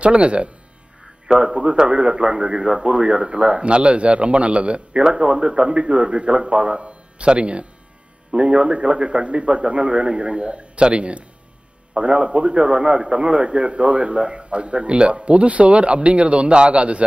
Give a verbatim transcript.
சொல்லுங்க sir. Sir புதுசா வீடு கட்டலாம்னு இருக்கீங்க சார் பூர்வீக இடத்துல. நல்லது சார், ரொம்ப நல்லது. கிழக்கு வந்து தம்பிக்கு இருக்கு கிழக்கு பாதை. சரிங்க. நீங்க வந்து கிழக்கு கண்டிப்பா ஜன்னல் வேணுங்கிறீங்க. சரிங்க. அதனால பொது சுவர் வேணா அது ஜன்னல் வைக்க தேவையில்லை. அதுதான் இல்ல பொது சுவர் அப்படிங்கறது வந்து ஆகாது சார்.